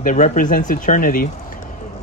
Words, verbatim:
that represents eternity.